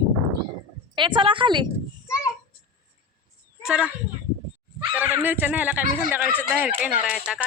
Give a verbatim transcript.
ए चला खाली चला. तर आता मिरच्या न्यायला काय मी संध्याकाळीच बाहेर येणार आहे आता.